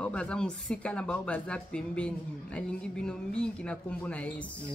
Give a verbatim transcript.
baza musika na bao baza pembeni nalingi bino mingi na kombo na Yesu.